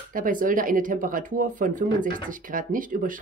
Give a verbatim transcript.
Dabei sollte eine Temperatur von fünfundsechzig Grad nicht überschritten